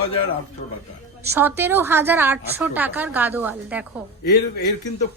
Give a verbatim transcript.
সতেরো হাজার আটশো টাকার গাদোয়াল। দেখো এর এর কিন্তু